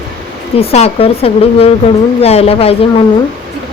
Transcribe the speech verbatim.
ती साखर सगळी वेळ गळून जायला पाहिजे म्हणून